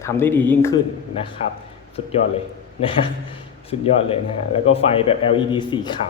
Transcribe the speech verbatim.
ทำได้ดียิ่งขึ้นนะครับสุดยอดเลยนะฮะสุดยอดเลยนะฮะแล้วก็ไฟแบบ แอล อี ดี สีขาว